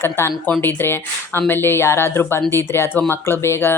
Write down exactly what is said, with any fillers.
ಅಂತ ಅಂದ್ಕೊಂಡಿದ್ರೆ, ಆಮೇಲೆ ಯಾರಾದರೂ ಬಂದಿದ್ದರೆ ಅಥವಾ ಮಕ್ಕಳು ಬೇಗ